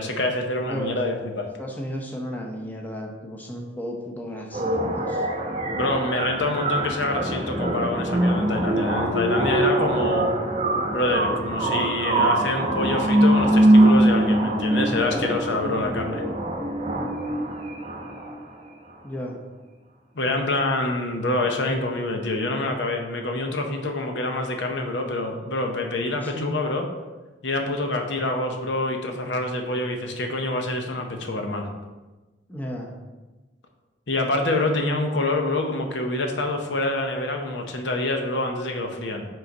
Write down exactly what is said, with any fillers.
Ese K F C era una mierda de flipar. Estados Unidos son una mierda, tipo, son todo puto grasientos. Bro, me renta un montón que sea grasiento comparado con esa mierda en Tailandia. En Tailandia era como, brother, como si hacen pollo frito con los testículos de alguien, ¿me entiendes? Era asquerosa, bro, la carne. Ya. Era en plan, bro, eso era incomible, tío. Yo no me lo acabé. Me comí un trocito como que era más de carne, bro, pero, bro, pedí la pechuga, bro, y era puto cartílagos, bro, y trozos raros de pollo. Y dices, ¿qué coño va a ser esto una pechuga, hermano? Ya. Yeah. Y aparte, bro, tenía un color, bro, como que hubiera estado fuera de la nevera como ochenta días, bro, antes de que lo frían.